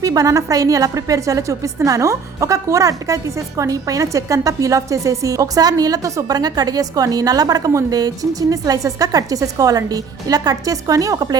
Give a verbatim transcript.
Crispy banana ఫ్రైని ఎలా prepare చేయాలో చూపిస్తున్నాను. ఒక కూర అరటికాయ తీసేసుకొని పైన చెక్క అంతా పీల్ ఆఫ్ చేసేసి ఒకసారి నీళ్ళతో శుభ్రంగా కడిగేసుకొని నల్లబడక ముందే చిన్న చిన్న స్లైసెస్ గా కట్ చేసేసుకోవాలండి. ఇలా కట్ చేసుకొని ఒక ప్లేట్